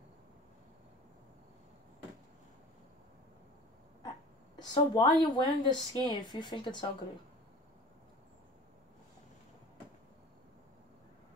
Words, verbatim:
So why are you wearing this skin if you think it's ugly?